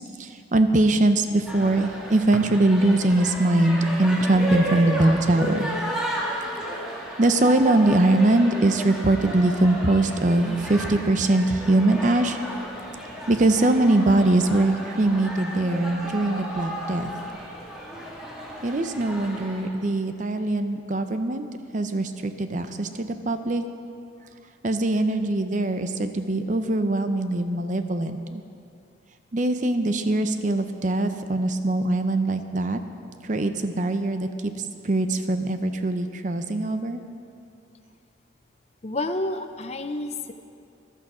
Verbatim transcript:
on patience before eventually losing his mind and jumping from the bell tower. The soil on the island is reportedly composed of fifty percent human ash because so many bodies were cremated there during the Black Death. It is no wonder the Italian government has restricted access to the public, as the energy there is said to be overwhelmingly malevolent. Do you think the sheer scale of death on a small island like that creates a barrier that keeps spirits from ever truly crossing over? Well, I